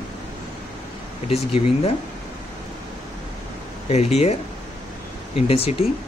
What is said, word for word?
It is giving the L D R intensity